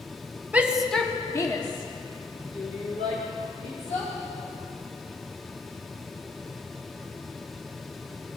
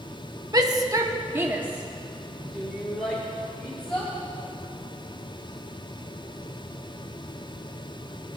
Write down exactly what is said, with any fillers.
Mister Penis, do you like pizza?